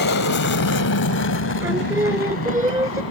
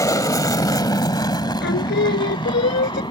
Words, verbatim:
I'm gonna be